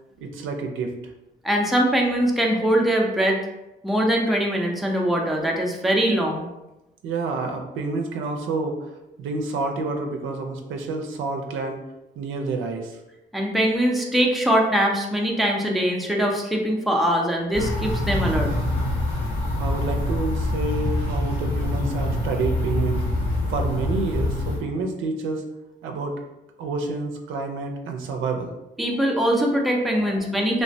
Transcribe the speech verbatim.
It's like a gift. And some penguins can hold their breath more than twenty minutes underwater. That is very long. Yeah, penguins can also drink salty water because of a special salt gland near their eyes. And penguins take short naps many times a day instead of sleeping for hours, and this keeps them alert. I would like to say how the humans have studied penguins for many years. So penguins teach us about oceans, climate, and survival. People also protect penguins. Many